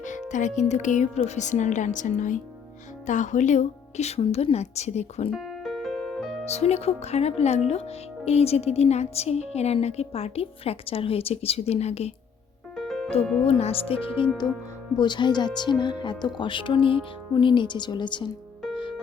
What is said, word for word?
তারা কিন্তু কেউই প্রফেশনাল ডান্সার নয়, তাহলেও কি সুন্দর নাচছে দেখুন। শুনে খুব খারাপ লাগলো, এই যে দিদি নাচছে এনার নাকি পাটি ফ্র্যাকচার হয়েছে কিছুদিন আগে। তবুও নাচ দেখে কিন্তু বোঝাই যাচ্ছে না এত কষ্ট নিয়ে উনি নেচে চলেছেন।